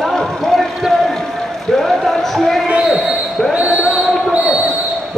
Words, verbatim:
Nach Folgenden gehört an Schläge.